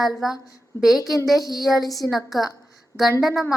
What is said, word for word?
ಅಲ್ವಾ ಬೇಕೆಂದೇ ಹೀಯಾಳಿಸಿ ನಕ್ಕ. ಗಂಡನ